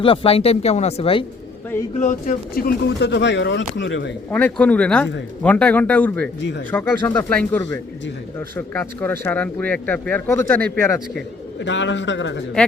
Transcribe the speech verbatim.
এগুলা flying time কেমন আছে ভাই? ভাই এইগুলো হচ্ছে চিকন কবুতর তো ভাই, আর অনেকক্ষণ উড়ে ভাই, অনেকক্ষণ উড়ে না, ঘন্টায় ঘন্টায় উড়বে। জি ভাই, সকাল সন্ধ্যা ফ্লাইং করবে। জি ভাই। দর্শক, কাজ করা সারানপুরে একটা পেয়ার। কত চান এই পেয়ার আজকে? এটা আঠারোশো টাকা রাখা যাবে।